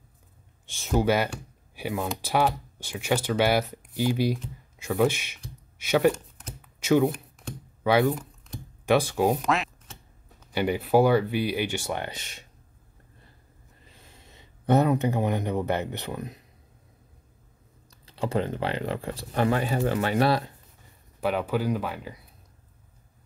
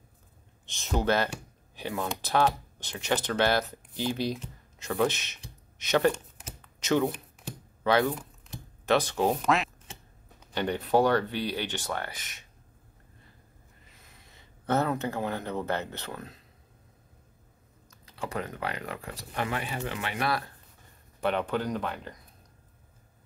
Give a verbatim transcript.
Swoobat, Hitmontop, Sir Chesterbath, Eevee, Trebush, Shuppet, Choodle, Railu, Duskull, and a Full Art V Aegislash. I don't think I want to double bag this one. I'll put it in the binder though, because I might have it, I might not, but I'll put it in the binder.